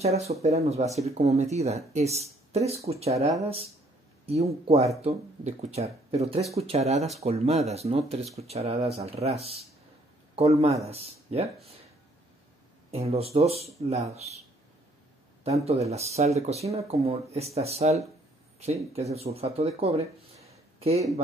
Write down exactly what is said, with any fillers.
cuchara sopera nos va a servir como medida. Es tres cucharadas y un cuarto de cuchara, pero tres cucharadas colmadas, no tres cucharadas al ras, colmadas, ¿ya? En los dos lados, tanto de la sal de cocina como esta sal, ¿sí?, que es el sulfato de cobre, que va